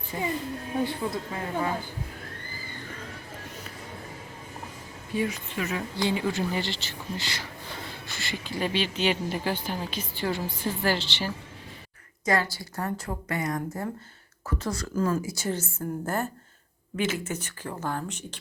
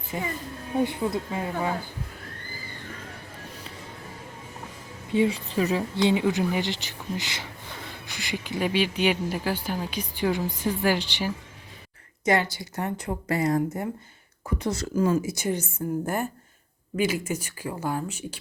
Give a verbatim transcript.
Hoş bulduk, merhaba. Bir sürü yeni ürünleri çıkmış. Şu şekilde bir diğerini de göstermek istiyorum sizler için. Gerçekten çok beğendim. Kutunun içerisinde birlikte çıkıyorlarmış. İki